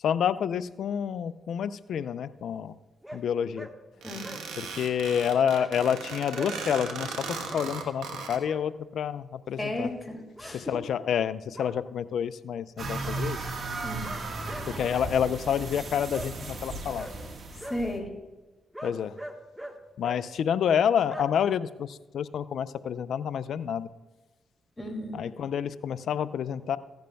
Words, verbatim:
Só não dá pra fazer isso com, com uma disciplina, né? Com, com biologia. Porque ela, ela tinha duas telas, uma só pra ficar olhando pra nossa cara e a outra pra apresentar. Eita. Não sei se ela já, é, não sei se ela já comentou isso, mas não vai fazer isso. Hum. Porque aí ela, ela gostava de ver a cara da gente enquanto ela falava. Sei. Pois é. Mas tirando ela, a maioria dos professores, quando começa a apresentar, não tá mais vendo nada. Uhum. Aí quando eles começavam a apresentar,